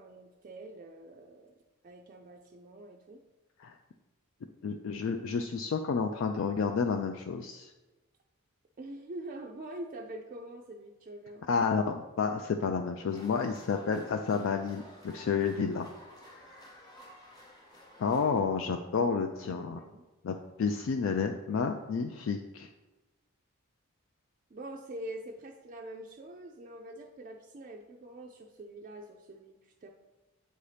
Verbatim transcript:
tel, euh, avec un bâtiment et tout. Je, je suis sûr qu'on est en train de regarder la même chose. Bon, il s'appelle comment celui que tu regardes? Ah non, bah, c'est pas la même chose. Moi, il s'appelle Asabali Luxury Villa. Oh, j'adore le tien. La piscine, elle est magnifique. Bon, c'est c'est presque la même chose, mais on va dire que la piscine elle est plus grande sur celui-là et sur celui que je t'ai